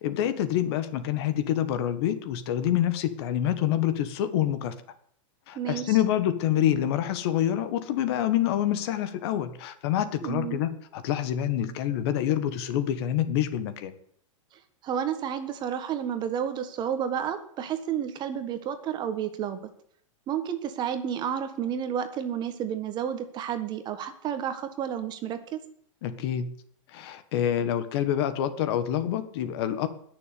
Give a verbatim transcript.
ابدأي التدريب بقى في مكان هادي كده بره البيت واستخدمي نفس التعليمات ونبرة الصوت والمكافأة. قسّمي ماشي. برضه التمرين لمراحل صغيّرة، واطلبي بقى منّه أوامر سهلة في الأول، فمع التكرار إمم. كده هتلاحظي بقى إن الكلب بدأ يربط السلوك بكلامِك مش بالمكان. هو أنا ساعات بصراحة لمّا بازوّد الصعوبة بقى باحس إن الكلب بيتوتر أو بيتلخبط، ممكن تساعدني أعرف منين الوقت المناسب إني أزوّد التحدي أو حتى أرجع خطوة لو مش مركّز؟ أكيد. آآ لو الكلب بقى اتوتر أو اتلخبط يبقى الأ